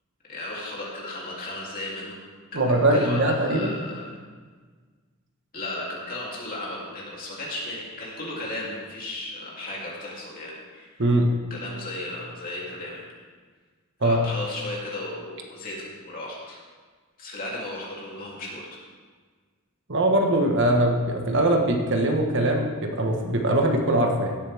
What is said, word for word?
يعني خلاص كده خلّى خمس دقايق منه، كان هو كان بيتكلّم غيّر عن اللعبة ال يعني؟ لا، لأ، كان بيتكلّم عن سوق العمل وكده، بس ما كانش يعني كان كلّه كلام، ما فيش حاجة بتحصل يعني، إمم. كلام زي زي أي كلام يعني، فقعدت آه. حضرت شوية كده وزهقت وروّحت، بس في العادي ما باحضر لهمش برضه. هو برضه بيبقى بيبقى في الأغلب بيتكلّموا كلام بيبقى مف بيبقى الواحد بيكون عارفه يعني.